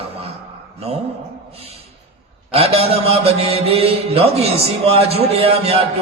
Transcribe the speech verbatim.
မှာနော်အတ္တသမပနေတိလောကီစီဝါအကျိုးတရားများ